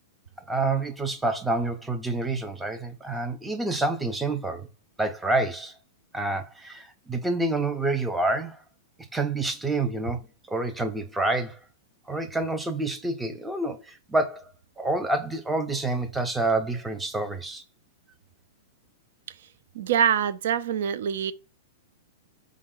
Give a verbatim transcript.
Uh, it was passed down you through generations, right? And even something simple like rice, uh, depending on where you are, it can be steamed, you know, or it can be fried, or it can also be sticky. Oh no, but all at the, all the same, it has uh, different stories. Yeah, definitely.